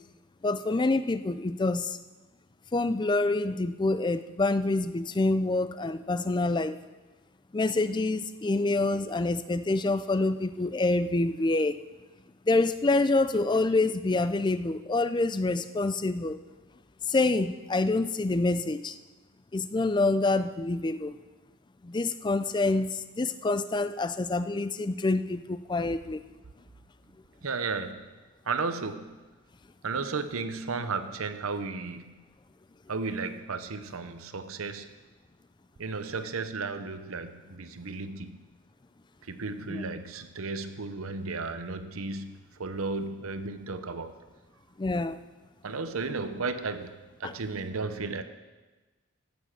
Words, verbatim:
But for many people, it does. Phone blurry the bo- eh, boundaries between work and personal life. Messages, emails, and expectation follow people everywhere. There is pleasure to always be available, always responsible. Saying, I don't see the message, is no longer believable. This content, this constant accessibility drain people quietly. Yeah, yeah. And also, and also think some have changed how we how we like perceive some success. You know, success now look like visibility. People feel like stressful when they are noticed, followed, or even talked about. Yeah. And also, you know, quite a- achievement don't feel like